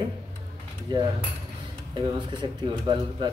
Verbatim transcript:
Ya vemos que se activó el valor.